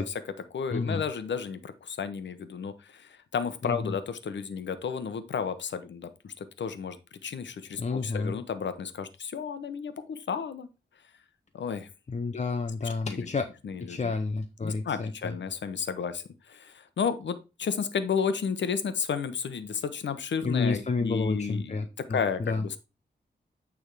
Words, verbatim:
всякое такое. Ну, я Мгм. даже даже не про кусание имею в виду. Ну, там и вправду, да, Мгм. то, что люди не готовы, но вы правы абсолютно, да, потому что это тоже может быть причиной, что через полчаса Мгм. вернут обратно и скажут: "Всё, она меня покусала". Ой, Да, да, смешные люди, печа смешные люди. печально, как Весьма говорится, это. печально, я с вами согласен. Но вот, честно сказать, было очень интересно это с вами обсудить. Достаточно И мне с обширная вами было очень и приятно. такая, как бы, Да. с